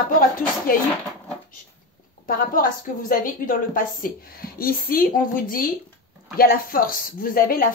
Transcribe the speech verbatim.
par rapport à tout ce qu'il y a eu, par rapport à ce que vous avez eu dans le passé. Ici, on vous dit, il y a la force. Vous avez la